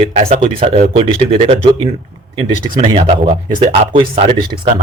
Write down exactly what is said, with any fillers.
ऐसा कोई कोई डिस्ट्रिक्ट दे देगा जो इन इन डिस्ट्रिक्ट्स में नहीं आता होगा, इसलिए आपको इस सारे डिस्ट्रिक्ट्स का